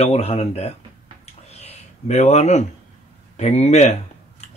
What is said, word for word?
을 하는데 매화는 백매,